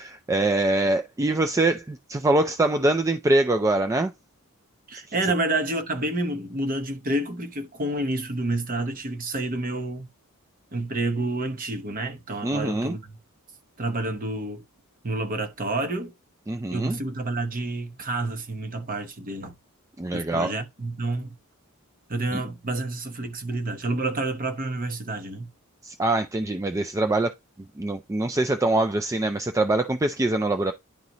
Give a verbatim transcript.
É, e você, você falou que você está mudando de emprego agora, né? É, na verdade, eu acabei me mu- mudando de emprego porque com o início do mestrado eu tive que sair do meu emprego antigo, né? Então agora eu estou Uhum, trabalhando no laboratório e eu uhum, consigo trabalhar de casa, assim, muita parte de, dos legal. projetos. Então eu tenho bastante essa flexibilidade. É o laboratório da própria universidade, né? Ah, entendi. Mas daí você trabalha, não, não sei se é tão óbvio assim, né? Mas você trabalha com pesquisa no laboratório.